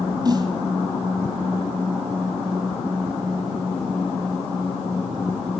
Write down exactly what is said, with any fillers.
(no speech)